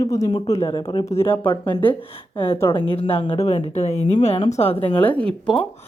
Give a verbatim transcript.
ഒരു ബുദ്ധിമുട്ടില്ല അറിയാം. പറയും പുതിയൊരു അപ്പാർട്ട്മെൻറ്റ് തുടങ്ങിയിട്ടുണ്ട്, അങ്ങോട്ട് വേണ്ടിയിട്ട് ഇനിയും വേണം സാധനങ്ങൾ. ഇപ്പോൾ